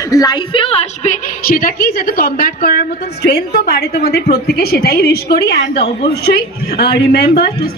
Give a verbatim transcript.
লাইফেও আসবে, সেটাকেই যাতে কমব্যাট করার মতন স্ট্রেংথও বাড়ে তোমাদের প্রত্যেকে, সেটাই উইশ করি। অ্যান্ড অবশ্যই রিমেম্বার টু